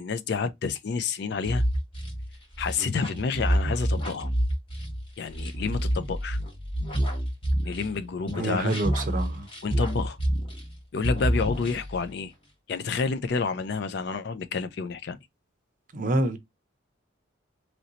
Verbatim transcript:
الناس دي عدى سنين السنين عليها، حسيتها في دماغي انا عايز اطبقها. يعني ليه ما تطبقش؟ نلم الجروب هي بتاعنا حلوة بصراحة. ونطبقها. يقول لك بقى بيقعدوا يحكوا عن ايه. يعني تخيل انت كده لو عملناها مثلا، هنقعد نتكلم فيه ونحكي عن ايه. وهل